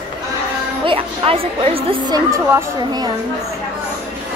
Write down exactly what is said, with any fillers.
Wait, Isaac, where's the sink to wash your hands?